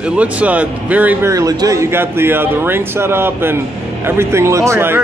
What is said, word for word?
It looks uh, very, very legit. You got the uh, the ring set up and everything looks oh, yeah, like